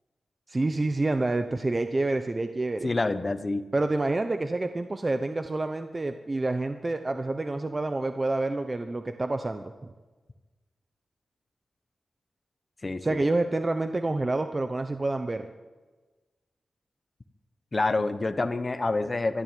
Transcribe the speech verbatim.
Sí, sí, sí, anda, esto sería chévere, sería Sí, chévere. la verdad, sí. Pero te imaginas de que sea que el tiempo se detenga solamente y la gente, a pesar de que no se pueda mover, pueda ver lo que, lo que está pasando. O Sí, sea, que sí. ellos estén realmente congelados, pero que aún así puedan ver. Claro, yo también he- a veces he